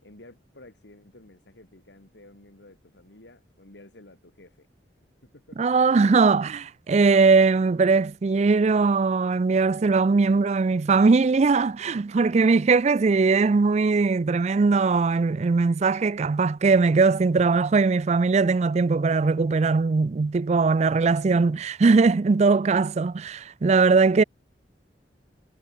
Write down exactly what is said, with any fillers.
Enviar por accidente un mensaje picante a un miembro de tu familia o enviárselo a tu jefe. Oh, eh, prefiero enviárselo a un miembro de mi familia, porque mi jefe, si es muy tremendo el, el mensaje, capaz que me quedo sin trabajo y mi familia tengo tiempo para recuperar mm, tipo la relación, en todo caso. La verdad que